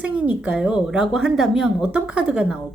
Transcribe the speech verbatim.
학생이니까요 라고 한다면 어떤 카드가 나올까요?